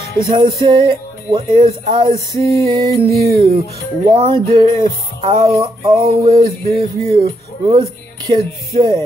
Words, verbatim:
As I say, as I see in you, wonder if I'll always be with you. What can say?